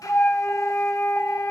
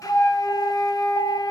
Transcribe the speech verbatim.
(no speech)